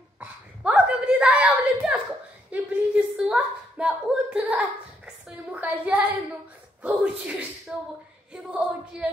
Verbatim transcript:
Палка влетая в лепешку и принесла на утро к своему хозяину волчье, чтобы его учили.